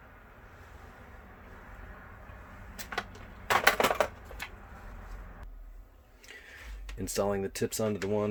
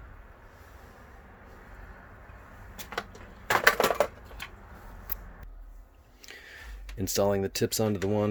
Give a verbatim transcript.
Installing the tips onto the one